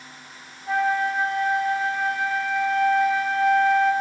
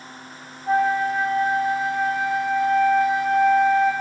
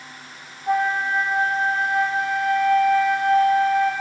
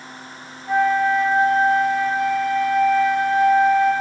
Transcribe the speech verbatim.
(no speech)